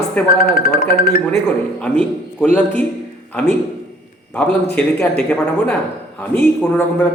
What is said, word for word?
আসতে বলার দরকার নেই মনে করে আমি করলাম কি, আমি ভাবলাম ছেলেকে আর ডেকে পাঠাবো না, আমি কোনো রকমভাবে